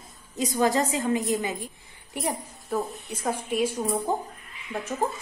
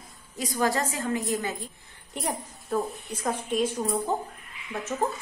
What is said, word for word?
इस वजह से हमने ये मैगी, ठीक है, तो इसका टेस्ट उन लोगों को, बच्चों को